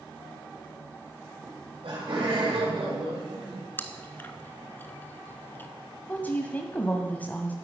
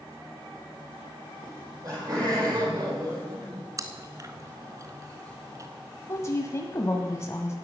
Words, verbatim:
What do you think of all this, Oz?